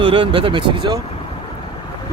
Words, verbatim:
오늘은 몇 월 며칠이죠?